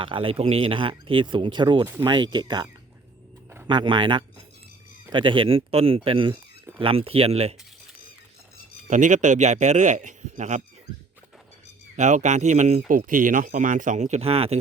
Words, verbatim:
อะไรพวกนี้นะฮะที่สูงชรูดไม่เกะกะมากมายนักก็จะเห็นต้นเป็นลำเทียนเลยตอนนี้ก็เติบใหญ่ไปเรื่อยนะครับแล้วการที่มันปลูกถี่เนาะประมาณ สองจุดห้า ถึง